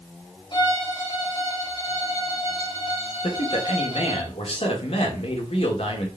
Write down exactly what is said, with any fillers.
To think that any man or set of men made real diamond